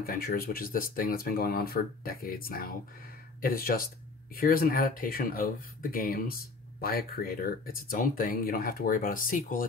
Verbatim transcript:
Adventures, which is this thing that's been going on for decades now. It is just, here's an adaptation of the games by a creator. It's its own thing. You don't have to worry about a sequel.